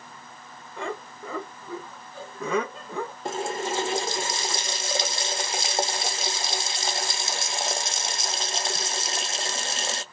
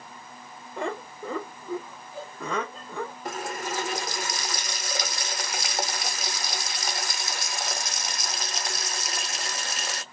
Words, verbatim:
(no speech)